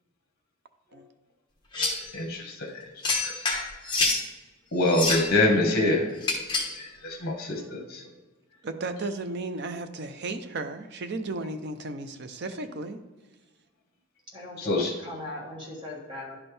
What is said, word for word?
Interesting. Well, the gem is here. That's my sister's. But that doesn't mean I have to hate her. She didn't do anything to me specifically. I don't So, think she she, come out when she says that.